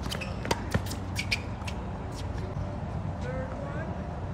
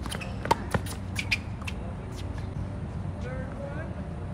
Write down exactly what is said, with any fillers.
(no speech)